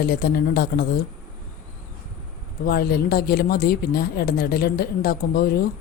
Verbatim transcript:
ഇല തന്നെയാണ് ഉണ്ടാക്കുന്നത്. അപ്പോൾ വാഴയില ഉണ്ടാക്കിയാലും മതി. പിന്നെ ഇടനേടയിൽ ഉണ്ടാക്കുമ്പോൾ ഒരു